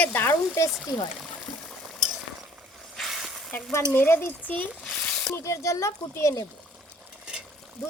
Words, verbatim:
দারুণ টেস্টি হয়। একবার নেড়ে দিচ্ছি, মিনিটের জন্য ফুটিয়ে নেব। দু